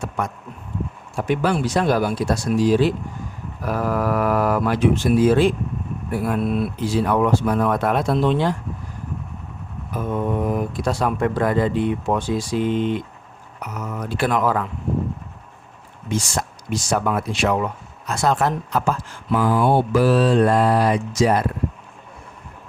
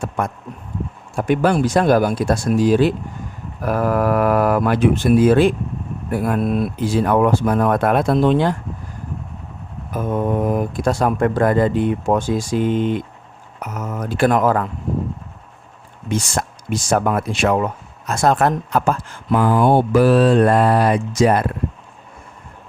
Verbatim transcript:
tepat. Tapi bang, bisa nggak bang kita sendiri uh, maju sendiri dengan izin Allah Subhanahu Wa Taala tentunya, uh, kita sampai berada di posisi uh, dikenal orang? Bisa, bisa banget insya Allah. Asalkan apa? Mau belajar.